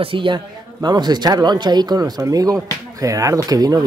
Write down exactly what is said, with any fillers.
Así ya vamos a echar loncha ahí con nuestro amigo Gerardo que vino.